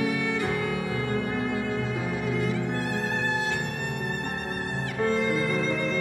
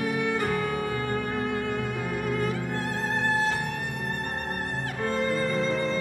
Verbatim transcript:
(no speech)